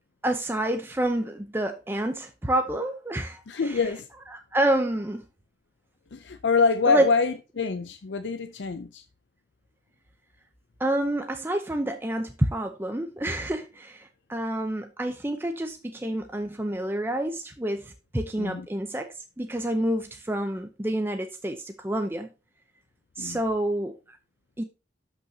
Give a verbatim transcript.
aside from the ant problem, Yes. um, Or like why like why it change? What did it change? um, aside from the ant problem, um, I think I just became unfamiliarized with picking up Mhm. insects because I moved from the United States to Colombia. Mm. So